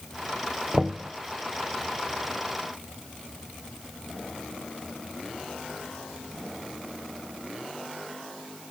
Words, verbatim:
(no speech)